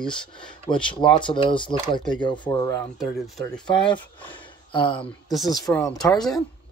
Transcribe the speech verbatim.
which lots of those look like they go for around thirty to thirty-five. Um, this is from Tarzan.